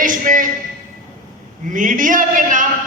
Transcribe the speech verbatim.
देश में मीडिया के नाम